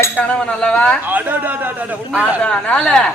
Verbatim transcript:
கணவன் அல்லவா? அதனால